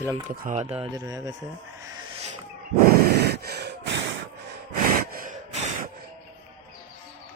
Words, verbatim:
দিলাম তো খাওয়া দাওয়া হয়ে গেছে।